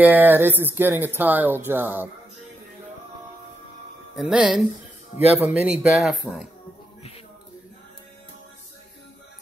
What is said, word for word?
Yeah, this is getting a tile job. And then you have a mini bathroom.